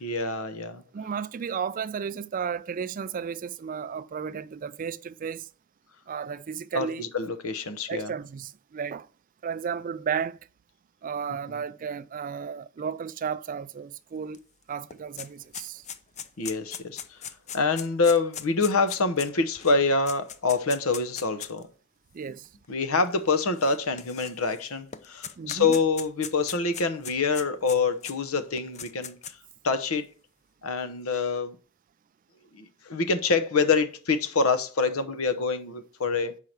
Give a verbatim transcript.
Yeah, yeah. Must be offline services, the traditional services uh, are provided to the face to face or Or physically physical locations. Yeah. extensions, right? For example, bank, uh, Mhm. like uh, uh, local shops, also school, hospital services. Yes, yes. And uh, we do have some benefits via offline services also. Yes. We have the personal touch and human interaction. Mm-hmm. So we personally can wear or choose the thing, we can touch it, and uh, we can check whether it fits for us. For example, we are going for a